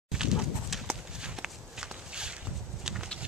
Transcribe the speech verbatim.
(no speech)